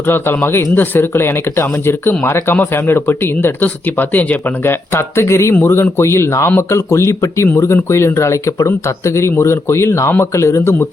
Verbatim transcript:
சுற்றுலாத்தலமாக இந்த செருக்களை அணைக்கட்டு அமைஞ்சிருக்கு. மறக்காம ஃபேமிலியோட போயிட்டு இந்த இடத்த சுத்தி பார்த்து என்ஜாய் பண்ணுங்க. தத்தகிரி முருகன் கோயில் நாமக்கல் கொல்லிப்பட்டி முருகன் கோயில் என்று அழைக்கப்படும் தத்தகிரி முருகன் கோயில் நாமக்கல் இருந்து